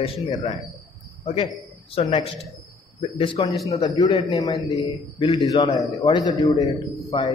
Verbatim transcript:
Mill రాయండి. Okay, so next discount చేసిన తర్వాత డ్యూ డేట్ని ఏమైంది, bill dissolve అయ్యాలి. What is the due date? Five